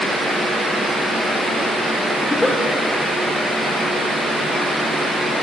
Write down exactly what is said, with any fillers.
(no speech)